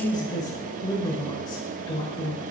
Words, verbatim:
is this LibriVox dot org.